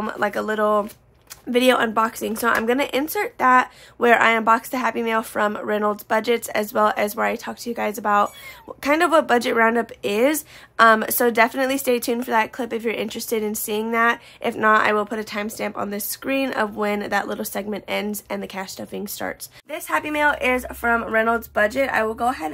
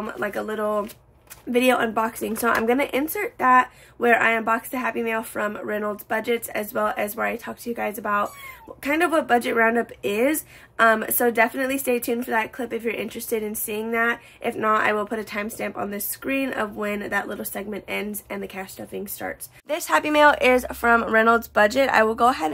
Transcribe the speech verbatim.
like a little video unboxing. So I'm going to insert that where I unboxed the Happy Mail from Reynolds Budgets, as well as where I talk to you guys about kind of what Budget Roundup is. Um, so definitely stay tuned for that clip if you're interested in seeing that. If not, I will put a timestamp on the screen of when that little segment ends and the cash stuffing starts. This Happy Mail is from Reynolds Budget. I will go ahead